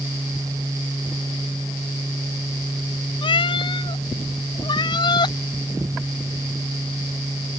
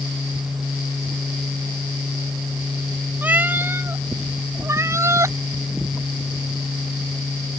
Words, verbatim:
(no speech)